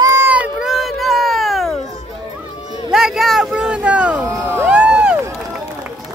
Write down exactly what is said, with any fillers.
Bruno! Legal, Bruno! Uh!